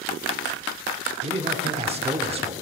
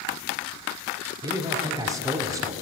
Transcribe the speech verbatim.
Wie war das Horoskop?